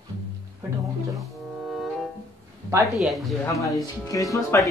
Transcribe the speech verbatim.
बैठो चलो पार्टी है जो हमारी क्रिसमस पार्टी